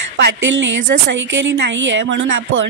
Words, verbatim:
पाटीलने जर सही केली नाही आहे म्हणून आपण